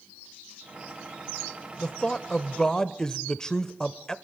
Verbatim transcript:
The thought of God is the truth of